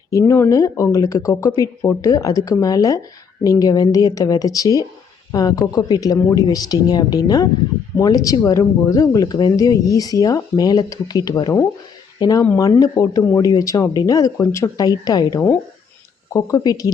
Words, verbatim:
இன்னொன்று, உங்களுக்கு கொக்கோபீட் போட்டு அதுக்கு மேலே நீங்கள் வெந்தயத்தை விதைச்சி கொக்கோபீட்டில் மூடி வச்சிட்டிங்க அப்படின்னா முளைச்சி வரும்போது உங்களுக்கு வெந்தயம் ஈஸியாக மேலே தூக்கிட்டு வரும். ஏன்னா மண் போட்டு மூடி வச்சோம் அப்படின்னா அது கொஞ்சம் டைட்டாகிடும். கொக்கோபீட்